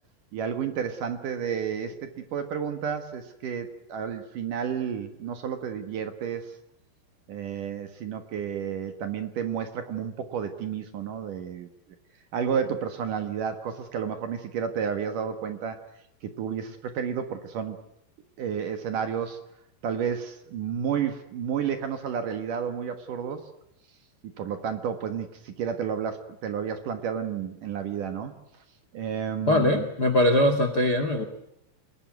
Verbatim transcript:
Y algo interesante de este tipo de preguntas es que al final no solo te diviertes, eh, sino que también te muestra como un poco de ti mismo, ¿no? De, de algo de tu personalidad, cosas que a lo mejor ni siquiera te habías dado cuenta que tú hubieses preferido porque son eh, escenarios tal vez muy, muy lejanos a la realidad o muy absurdos y por lo tanto pues ni siquiera te lo, hablas, te lo habías planteado en, en la vida, ¿no? Eh, Vale, me parece bastante bien. Me,